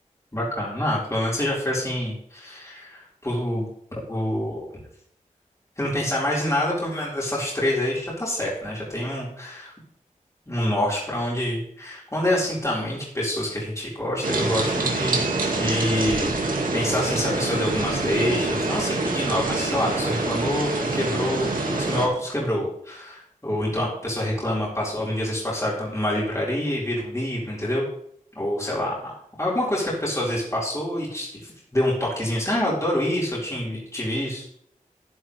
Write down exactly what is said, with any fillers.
Bacana. Ah, pelo menos você já foi assim, por, por... Se não pensar mais em nada, pelo menos essas três aí já tá certo, né? Já tem um, um norte para onde. Quando é assim também, de pessoas que a gente gosta, eu gosto de, de pensar assim, se a pessoa deu algumas deixas, não assim que ignora, mas sei lá, a pessoa reclamou, quebrou, se meu óculos quebrou. Ou então a pessoa reclama, passou, algum dia vocês passaram numa livraria e viram um livro, entendeu? Ou sei lá, alguma coisa que a pessoa às vezes passou e te- deu um toquezinho assim, ah, eu adoro isso, eu tive, tive isso.